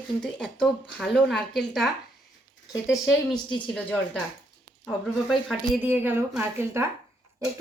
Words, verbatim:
কিন্তু এত ভালো নারকেলটা খেতে সেই মিষ্টি ছিল জলটা। অব্র পাপাই ফাটিয়ে দিয়ে গেল নারকেলটা।